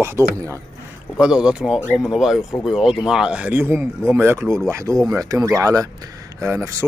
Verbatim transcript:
لوحدهم يعني، وبداوا دلوقتي هم بقى يخرجوا يقعدوا مع اهاليهم ان هم ياكلوا لوحدهم ويعتمدوا على نفسهم.